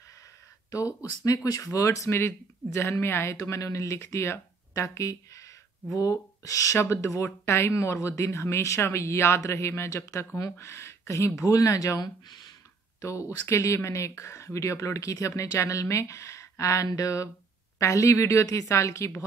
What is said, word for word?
तो उसमें कुछ वर्ड्स मेरे जहन में आए तो मैंने उन्हें लिख दिया ताकि वो शब्द, वो टाइम और वो दिन हमेशा याद रहे, मैं जब तक हूँ कहीं भूल ना जाऊँ। तो उसके लिए मैंने एक वीडियो अपलोड की थी अपने चैनल में, एंड पहली वीडियो थी साल की, बहुत